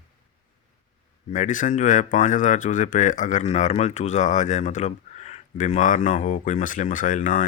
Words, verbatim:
medicine जो है पाँच हज़ार चूज़े पे अगर नॉर्मल चूज़ा आ जाए, मतलब बीमार ना हो, कोई मसले मसाइल ना